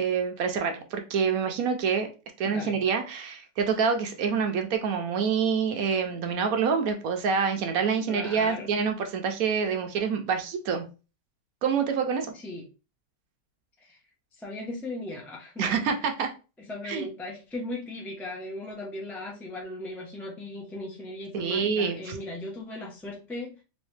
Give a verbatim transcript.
Eh, para cerrar, porque me imagino que estudiando Dale. ingeniería te ha tocado que es, es un ambiente como muy eh, dominado por los hombres, pues, o sea, en general las ingenierías Claro, tienen un porcentaje de mujeres bajito. ¿Cómo te fue con eso? sí, sabía que se venía. Ah, no, esa pregunta es que es muy típica, eh, uno también la hace, igual me imagino a ti en ingeniería informática. Sí, Eh, mira, yo tuve la suerte